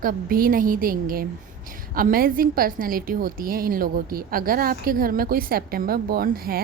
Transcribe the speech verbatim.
कभी नहीं देंगे। अमेजिंग पर्सनैलिटी होती है इन लोगों की। अगर आपके घर में कोई सितंबर बॉर्न है